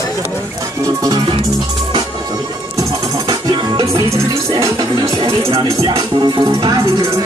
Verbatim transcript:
Produce Eddie, produce Eddie.